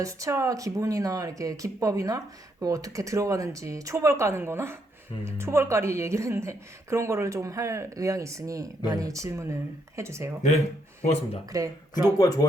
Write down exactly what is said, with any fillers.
세차 기본이나 이렇게 기법이나 어떻게 들어가는지 초벌 까는 거나 음. 초벌까리 얘기를 했는데 그런 거를 좀 할 의향이 있으니 많이 네. 질문을 해주세요. 네, 고맙습니다. 그래. 구독과 좋아요